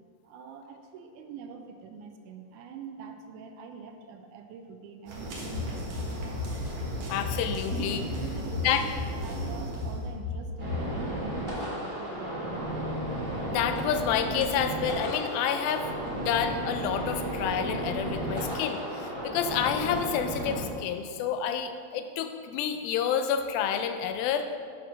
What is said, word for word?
Uh, actually, it never fitted my skin, and that's where I left ev- every routine and changed. Absolutely. That I lost all the interest in it. that was my case as well. I mean, I have done a lot of trial and error with my skin because I have a sensitive skin. So I it took me years of trial and error